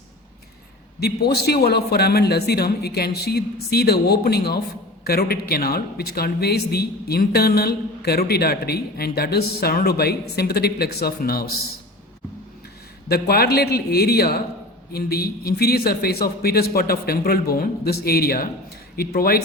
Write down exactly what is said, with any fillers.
The posterior wall of foramen lacerum, you can see, see the opening of carotid canal which conveys the internal carotid artery, and that is surrounded by sympathetic plexus of nerves. The quadrilateral area in the inferior surface of Peters part of temporal bone, this area, it provides